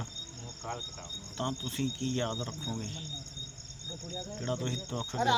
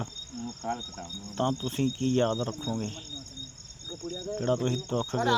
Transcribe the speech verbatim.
ਤਾਂ ਤੁਸੀਂ ਕੀ ਯਾਦ ਰੱਖੋਗੇ, ਕਿਹੜਾ ਤੁਸੀਂ ਦੁੱਖ